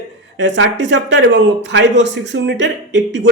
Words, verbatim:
চারটি চ্যাপ্টার এবং ফাইভ ও সিক্স ইউনিটের একটি